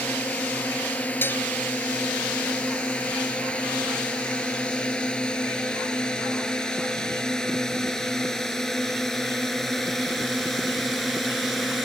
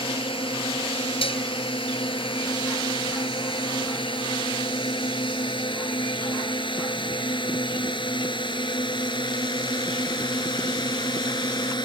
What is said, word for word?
(no speech)